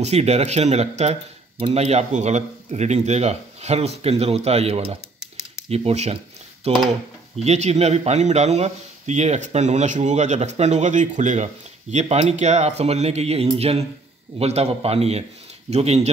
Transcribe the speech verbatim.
उसी डायरेक्शन में लगता है, वरना ये आपको गलत रीडिंग देगा। हर उसके अंदर होता है ये वाला ये पोर्शन। तो ये चीज़ मैं अभी पानी में डालूंगा तो ये एक्सपेंड होना शुरू होगा। जब एक्सपेंड होगा तो ये खुलेगा। ये पानी क्या है, आप समझ लें कि ये इंजन उबलता हुआ पानी है, जो कि इंजन